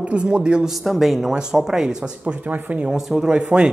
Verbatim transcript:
outros modelos também, não é só para eles. Você fala assim, poxa, tem um iPhone onze, tem outro iPhone.